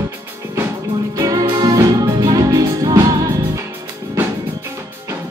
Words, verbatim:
(no speech)